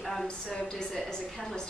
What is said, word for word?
um, served as a, as a catalyst